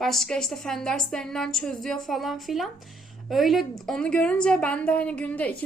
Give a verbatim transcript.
Başka işte fen derslerinden çözüyor falan filan. Öyle onu görünce ben de hani günde iki